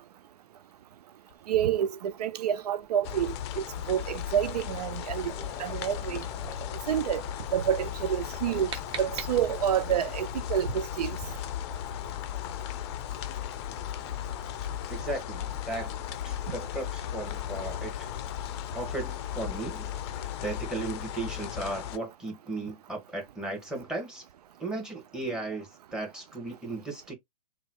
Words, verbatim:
A I is definitely a hot topic. It's both exciting and a little unnerving, isn't it? The potential is huge, but so are the ethical questions. Exactly. That's the crux of uh, it, of it for me. The ethical implications are what keep me up at night sometimes. Imagine A Is that's truly indistinct,